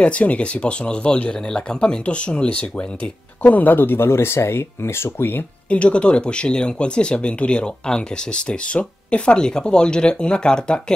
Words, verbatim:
Le azioni che si possono svolgere nell'accampamento sono le seguenti. Con un dado di valore sei, messo qui, il giocatore può scegliere un qualsiasi avventuriero, anche se stesso, e fargli capovolgere una carta che